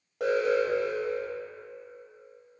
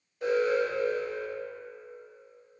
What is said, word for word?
(no speech)